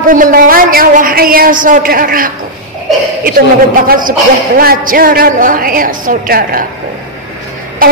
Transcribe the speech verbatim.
Aku menelan nyawa ayah saudaraku. Itu merupakan sebuah pelajaran, wahai saudaraku.